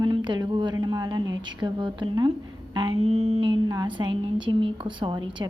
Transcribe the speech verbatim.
మనం తెలుగు వర్ణమాల నేర్చుకోబోతున్నాం. అండ్ నేను నా సైడ్ నుంచి మీకు సారీ చెప్